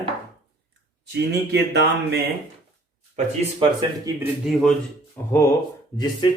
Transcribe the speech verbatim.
चीनी के दाम में पच्चीस परसेंट की वृद्धि हो हो जिससे